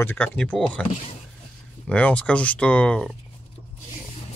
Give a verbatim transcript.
вроде как неплохо. Но я вам скажу, что